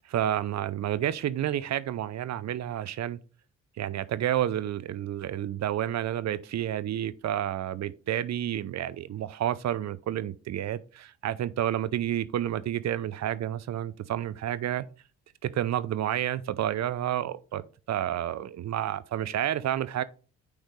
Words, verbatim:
فما ما جاش في دماغي حاجة معيّنة أعملها عشان يعني أتجاوز ال ال الدوّامة اللي أنا بقيت فيها دي، فبالتالي يعني مُحاصر من كل الاتجاهات. عارف أنت لمّا تيجي كل ما تيجي تعمل حاجة مثلًا، تصمم حاجة، تفتكر نقد معيّن فتغيّرها ف فما فمش عارف أعمل حاجة.